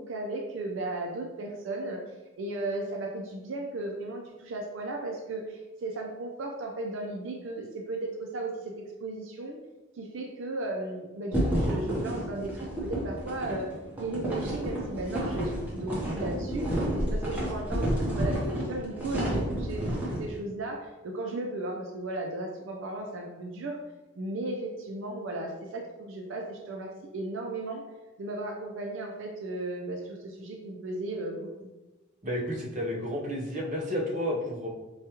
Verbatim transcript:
Qu'avec, heu, bah, d'autres personnes et heu, ça m'a fait du bien que vraiment tu touches à ce point-là parce que c'est ça me conforte, en fait, dans l'idée que c'est peut-être ça aussi, cette exposition qui fait que, hem, bah, du coup, je je me lance dans des trucs peut-être parfois, heu, irréfléchis, même si maintenant j'ai j'ai pris du recul là-dessus. Mais c'est parce que je suis contente, voilà, de me dire du coup, je fais toutes ces toutes ces choses-là, heu, quand je le peux, hein, parce que voilà, drastiquement parlant, c'est un peu dur. Mais effectivement, voilà, c'est ça qu'il faut que je fasse et je te remercie énormément de m'avoir accompagnée, en fait, heu, bah, sur ce sujet qui me pesait, heu, beaucoup. Bah, écoute, c'était avec grand plaisir. Merci à toi pour